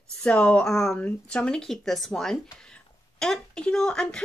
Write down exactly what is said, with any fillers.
So, um, so I'm going to keep this one. And, you know, I'm kind